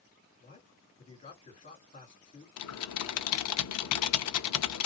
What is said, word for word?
What? Have you dropped your shot class too?